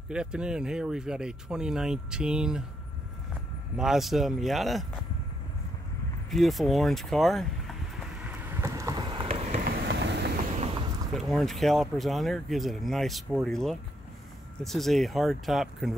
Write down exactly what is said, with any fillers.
Good afternoon. Here we've got a twenty nineteen Mazda Miata. Beautiful orange car. Got orange calipers on there, gives it a nice sporty look. This is a hardtop convertible.